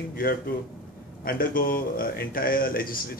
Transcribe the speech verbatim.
You have to undergo uh, entire legislative